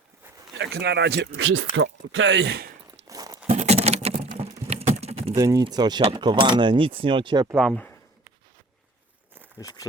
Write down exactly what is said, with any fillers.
Jak na razie wszystko ok. Denice osiadkowane, nic nie ocieplam. Już